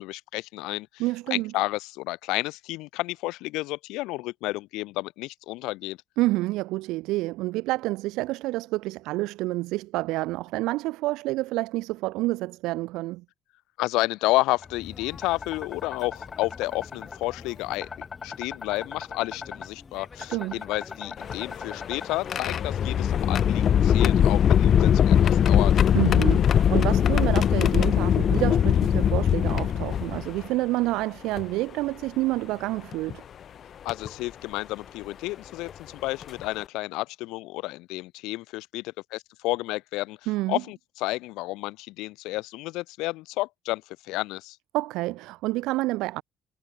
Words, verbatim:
wir besprechen ein. Ja, Ein stimmt. klares oder kleines Team kann die Vorschläge sortieren und Rückmeldung geben, damit nichts untergeht. Mhm, ja, gute Idee. Und wie bleibt denn sichergestellt, dass wirklich alle Stimmen sichtbar werden, auch wenn manche Vorschläge vielleicht nicht sofort umgesetzt werden können? Also eine dauerhafte Ideentafel oder auch auf der offenen Vorschläge ei stehen bleiben, macht alle Stimmen sichtbar. Stimmt. Hinweise wie Ideen für später zeigen, dass jedes Anliegen zählt, auch wenn die Umsetzung etwas dauert. Und was tun, wenn auf der Ideentafel widersprüchliche Vorschläge auftauchen? Also wie findet man da einen fairen Weg, damit sich niemand übergangen fühlt? Also es hilft, gemeinsame Prioritäten zu setzen, zum Beispiel mit einer kleinen Abstimmung oder indem Themen für spätere Feste vorgemerkt werden. Hm. Offen zu zeigen, warum manche Ideen zuerst umgesetzt werden, sorgt dann für Fairness. Okay. Und wie kann man denn bei